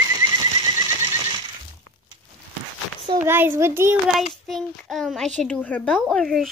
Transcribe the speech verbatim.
So guys, what do you guys think um, I should do, her bow or her